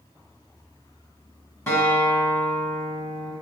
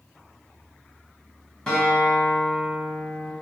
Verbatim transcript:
(no speech)